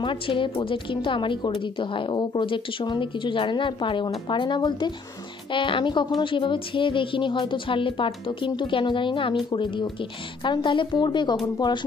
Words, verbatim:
আমার ছেলের প্রজেক্ট কিন্তু আমারই করে দিতে হয়, ও প্রজেক্টের সম্বন্ধে কিছু জানে না আর পারেও না। পারে না বলতে আমি কখনো সেভাবে ছেড়ে দেখিনি, হয়তো ছাড়লে পারতো, কিন্তু কেন জানি না আমি করে দিই ওকে, কারণ তাহলে পড়বে কখন, পড়াশোনা